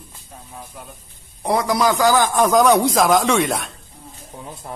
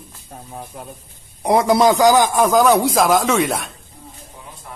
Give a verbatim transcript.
တမ္မာစာရဩတမ္မာစာရအာစာရဝိစာရအဲ့လိုကြီးလား